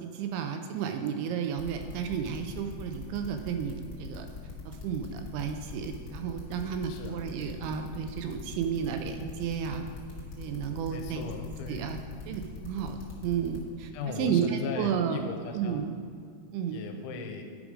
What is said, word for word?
机吧，尽管你离得遥远，但是你还修复了你哥哥跟你这个呃父母的关系，然后让他们多了一个啊，对这种亲密的连接呀，对，能够在一起啊，这个挺好的，嗯，而且你在做，嗯嗯。也会